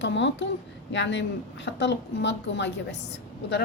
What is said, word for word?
طماطم، يعني حط له مج ميه بس.